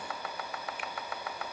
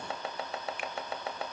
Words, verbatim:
(no speech)